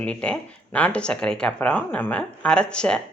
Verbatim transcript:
சொல்லிட்டேன். நாட்டு சர்க்கரைக்கு அப்புறம் நம்ம அரைச்ச